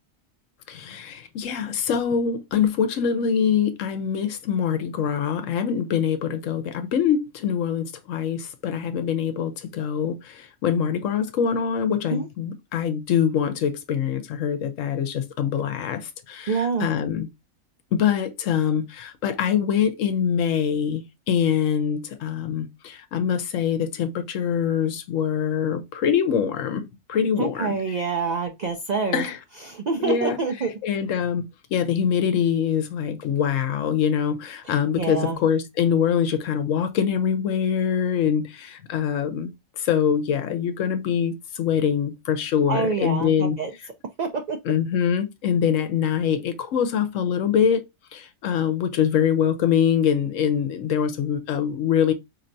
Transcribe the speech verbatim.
Yeah, so unfortunately, I missed Mardi Gras. I haven't been able to go there. I've been to New Orleans twice, but I haven't been able to go when Mardi Gras is going on, which I Mhm. I do want to experience. I heard that that is just a blast. Yeah. Um, but um, but I went in May, and um, I must say the temperatures were pretty warm, pretty warm. Okay, yeah, I guess so. Yeah, and, um, yeah, the humidity is like, wow, you know, um, because, of Yeah. course, in New Orleans, you're kinda walking everywhere, and, um, so, yeah, you're gonna be sweating for Oh, sure, and yeah, then nuggets. mhm, and then at night, it cools off a little bit, um, which was very welcoming, and and there was a a really